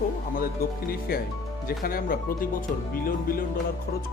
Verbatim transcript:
আমাদের দক্ষিণ এশিয়ায় যেখানে আমরা প্রতি বছর বিলিয়ন বিলিয়ন ডলার খরচ